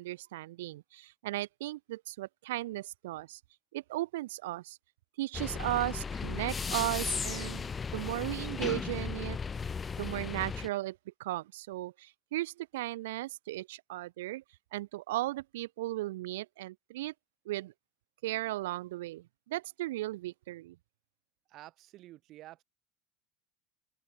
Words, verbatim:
understanding. And I think that's what kindness does. It opens us, teaches us, connects us, and the more we engage in it, the more natural it becomes. So here's to kindness to each other and to all the people we'll meet and treat with care along the way. That's the real victory. Absolutely,